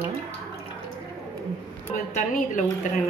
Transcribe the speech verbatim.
தண்ணி இதில் ஊற்றுறேன்.